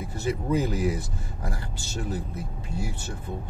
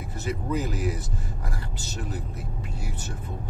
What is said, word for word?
because it really is an absolutely beautiful